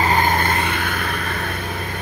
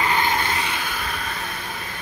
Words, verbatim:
(no speech)